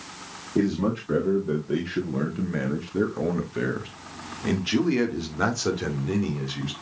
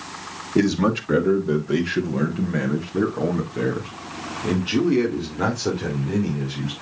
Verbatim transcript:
It is much better that they should learn to manage their own affairs. And Juliet is not such a ninny as you